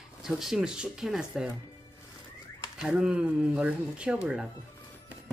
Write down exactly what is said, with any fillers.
적심을 쑥 해놨어요. 다른 걸 한번 키워보려고.